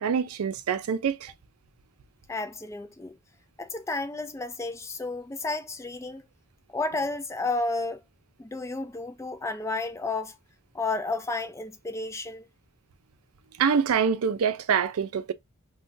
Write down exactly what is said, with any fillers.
connections, doesn't it? Absolutely. That's a timeless message. So, besides reading, what else uh, do you do to unwind off or uh, find inspiration? I'm trying to get back into it.